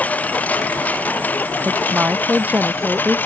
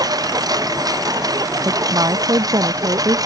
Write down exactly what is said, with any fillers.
Its margogenital is